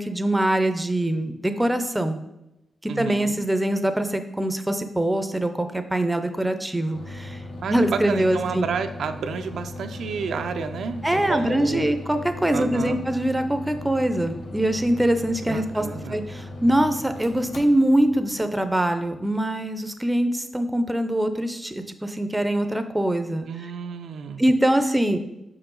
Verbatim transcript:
que de uma área de decoração, que também Uhum. esses desenhos dá pra ser como se fosse pôster ou qualquer painel decorativo. Ah, que Ela bacana, escreveu então assim abra abrange bastante área, né, É, igual abrange qualquer coisa, o desenho aham. pode virar qualquer coisa. E eu achei interessante que a resposta Bacana. foi: "Nossa, eu gostei muito do seu trabalho, mas os clientes estão comprando outro esti tipo assim, querem outra coisa". Hum. Então assim